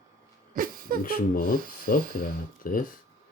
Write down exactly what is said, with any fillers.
Grzmot Sokrates.